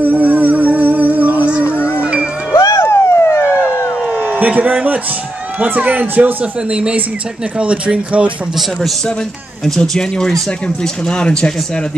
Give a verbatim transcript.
Awesome. Thank you very much. Once again, Joseph and the amazing Technicolor Dreamcoat from December seventh until January second. Please come out and check us out at the